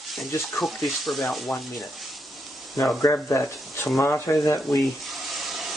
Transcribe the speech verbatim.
and just cook this for about one minute. Now grab that tomato that we